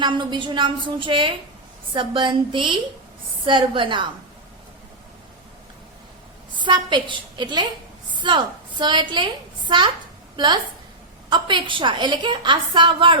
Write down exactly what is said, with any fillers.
નામનું બીજું નામ શું છે? સંબંધી સર્વનામ. સાપેક્ષ એટલે સ સ એટલે સાત પ્લસ અપેક્ષા એટલે કે આશા વાળું